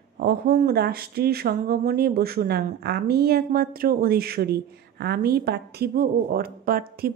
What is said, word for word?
অহং রাষ্ট্রী সঙ্গমনে বসুনাং, আমিই একমাত্র অধীশ্বরী, আমি পার্থিব ও অপার্থিব